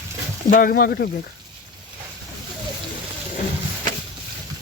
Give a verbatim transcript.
दाग मागे ठेव बॅग.